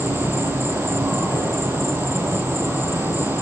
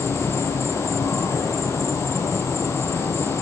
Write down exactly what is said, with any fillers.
(no speech)